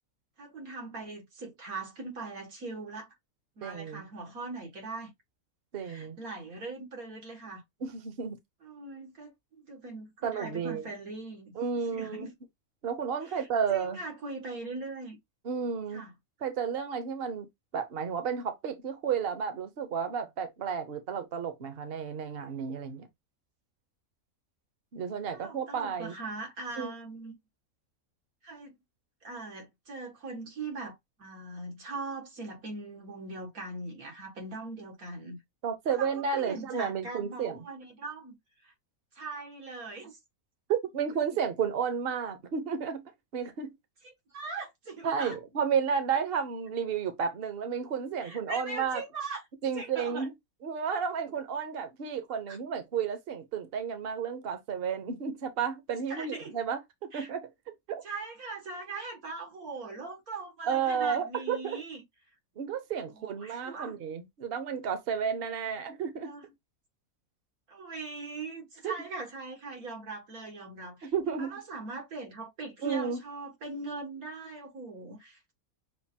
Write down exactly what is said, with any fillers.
ถ้าคุณทำไป สิบ ทาสก์ขึ้นไปแล้วชิลแล้ว จมาเลยค่ะ ริง หัวข้อไหนก็ได้ จริง ไหลรื่นปรื๊ดเลยค่ะ โอ๊ย ก็ดูเป็น คสนไทนุกดเป็นี คน friendly อืม แล้วคุณอ้นเคยเจอ จริงค่ะ คุยไปเรื่อย อืม ๆ ค่ะ เคยเจอเรื่องอะไรที่มันแบบ หมายถึงว่าเป็น topic ที่คุยแล้วแบบรู้สึกว่าแบบแปลก ๆ หรือตลก ๆ ไหมคะ ใน ในงานนี้ อะไรเงี้ย? หรือส่วนใหญ่ก็ทั่วตไป? ลก ๆ เหรอคะ? อ่อืม า เคย อ่า เจอคนที่แบบ อ่า ชอบศิลปินวงเดียวกัน อย่างเงี้ยค่ะ เป็นด้อมเดียวกัน แล้วเราก็ GOT7 แน่เปลเีล่ย ยนใช่ไหม? จากกมินารเมคุ้นเาสสียง ท์มอยในด้อม ใช่เลย มินคุ้นเสียงคุณอ้นมาก มิน จริงเปล่า? จริงใชเ่ ปล่า? เพราะมิ้นท์อะได้ทำรีวิวอยู่แป๊บหนึ่ง แล้วมิ้นคุ้นเสียงคุณรอี้นมวิวาก จริงเปล่า? จจริงเหรริง อ? ๆ มิ้นว่าต้องเป็นคุณอ้นกับพี่อีกคนหนึ่งที่เหมือนคุยแล้วเสียงตื่นเต้นกันมากเรื่อง GOT7 ใช่เปล่า? เป็นใพชี่่ ผู้หญิงใช่เปล่า? ใช่ค่ะ ใช่ค่ะ เห็นเปล่า? โอ้โฮ โลกกลมอะเออ ไรขนาดนี้ มันก็เสียงคโอ้โฮ ุ้นมากคนนี้ จะต้องเป็น GOT7 แน่ ๆ เนาะ อุ๊ย ใช่ค่ะ ๆ ยอมรับเลย ยอมรับ แล้วเราสามารถเปลี่ยน topic อืที่เราม ชอบเป็นเงินได้ โอ้โฮ